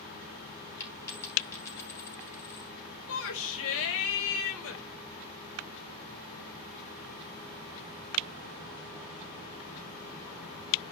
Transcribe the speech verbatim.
For shame!